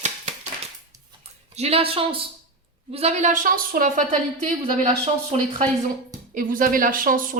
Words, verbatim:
J'ai la chance. Vous avez la chance sur la fatalité, vous avez la chance sur les trahisons et vous avez la chance sur